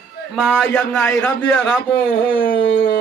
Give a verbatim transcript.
มายังไงครับเนี่ยครับโอ้โห